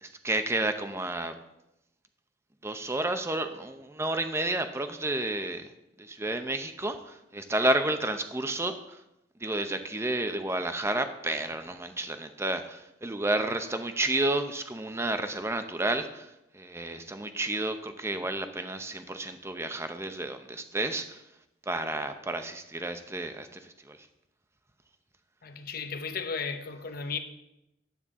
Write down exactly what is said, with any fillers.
es que queda como a dos horas, hora- una hora y media aprox de, de Ciudad de México. Está largo el transcurso, digo, desde aquí de, de Guadalajara, pero no manches, la neta, el lugar está muy chido, es como una reserva natural, eh, está muy chido, creo que vale la pena cien por ciento viajar desde donde estés para, para asistir a este, a este festival. Ah, qué chido. ¿Y te fuiste con, con, con amigos?